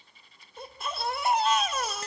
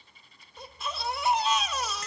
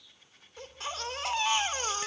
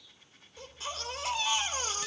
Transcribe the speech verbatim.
(no speech)